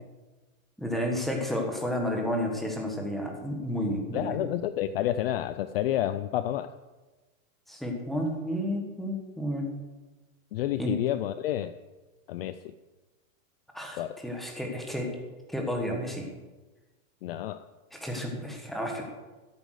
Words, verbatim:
De tener sexo fuera de matrimonio, si eso no sería muy... Claro, no, no te dejaría hacer nada, o sea, sería un papa más. Sí, bueno, y- bueno. Yo elegiría Y- ponerle a Messi. Sorry. Tío, es que, es que, que odio a Messi. No. Es que es un... Es que, además que